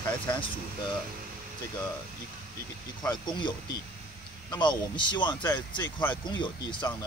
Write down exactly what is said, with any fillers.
财产署的这个一一个一块公有地。那么我们希望在这块公有地上呢，